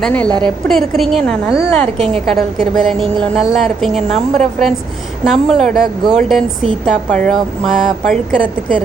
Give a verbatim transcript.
தானே எல்லோரும் எப்படி இருக்கிறீங்க? நான் நல்லா இருக்கேங்க, கடவுள் கிருபையில் நீங்களும் நல்லா இருப்பீங்க நம்புகிற ஃப்ரெண்ட்ஸ். நம்மளோட கோல்டன் சீதா பழம் ம பழுக்கிறதுக்கு